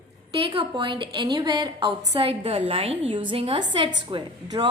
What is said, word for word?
Take a point anywhere outside the line using a set square. Draw